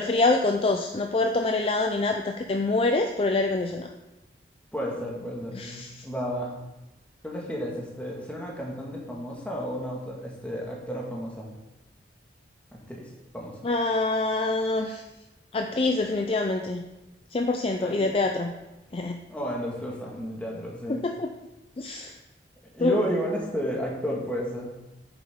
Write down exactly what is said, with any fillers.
resfriado y con tos, no poder tomar helado ni nada, estás que te mueres por el aire acondicionado. Puede ser, puede ser. Va, va. ¿Qué prefieres? Este, ¿ser una cantante famosa o una este, actora famosa? Actriz famosa. Uh, actriz, definitivamente. cien por ciento. Y de teatro. Oh, en los dos en teatro, sí. Yo igual este actor puede ser.